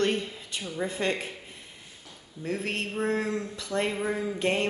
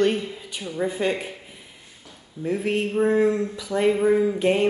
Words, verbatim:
Really terrific movie room, playroom, game